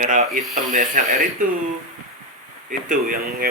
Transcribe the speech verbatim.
kamera hitam D S L R itu itu yang